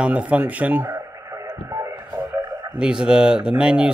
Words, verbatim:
On the function, these are the, the menus.